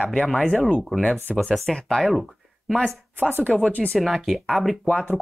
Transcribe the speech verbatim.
Abrir a mais é lucro, né? Se você acertar é lucro. Mas faça o que eu vou te ensinar aqui. Abre quatro